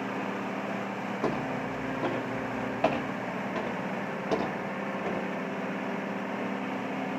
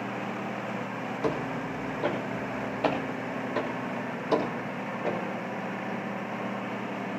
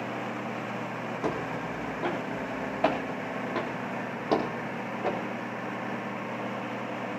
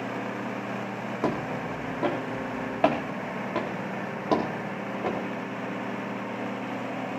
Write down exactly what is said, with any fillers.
(no speech)